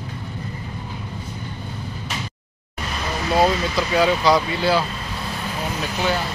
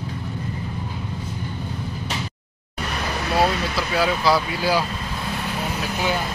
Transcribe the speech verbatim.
ਲਓ ਵੀ ਮਿੱਤਰ ਪਿਆਰਿਓ, ਖਾ ਪੀ ਲਿਆ, ਹੁਣ ਨਿਕਲੇ ਆ।